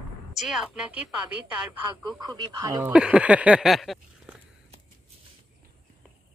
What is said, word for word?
যে আপনাকে পাবে তার ভাগ্য খুবই ভালো।